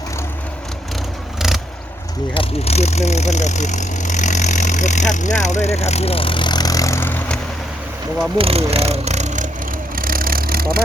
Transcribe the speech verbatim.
นี่ครับอีกจุดหนึ่งเพิ่นก็ติดเฮ็ดชัดยาวเลยนะครับพี่น้องเพราะว่ามุมนี้